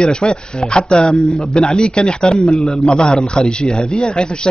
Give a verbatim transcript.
شويه. حتى بن علي كان يحترم المظاهر الخارجيه هذه حيث